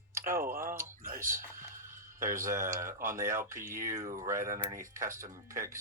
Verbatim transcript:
Oh, wow. Nice. There's a, on the L P U, right underneath custom picks,